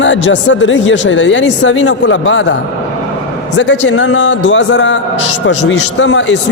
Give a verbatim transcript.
جسد روح یې شی دی یعنی سوینه کله بعده ځکه چې نن دوه زره شپږ ویشتمه